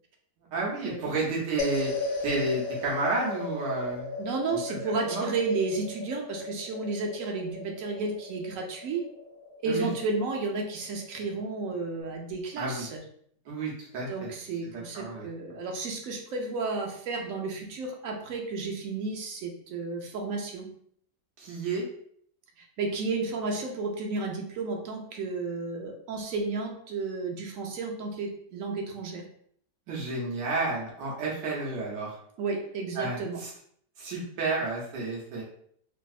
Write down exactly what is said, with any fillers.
Ah oui, pour aider tes tes tes camarades ou heu, Non, non, ou c'est pour peut-être non? attirer les étudiants parce que si on les attire avec du matériel qui est gratuit, Oui. éventuellement, il y en a qui s'inscriront, heu, à des Ah oui. classes. Oui, tout à Donc fait, je c'est suis pour ça d'accord avec que toi. alors c'est ce que je prévois faire dans le futur après que j'ai fini cette, heu, formation. Qui est? Beh, qui est une formation pour obtenir un diplôme en tant qu'enseignante, heu, du français en tant que lé langue étrangère. Génial! En F L E alors? Oui, Ah exactement. s super, heu, c'est c'est